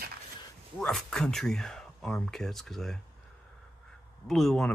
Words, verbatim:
rough country arm kits because I blew one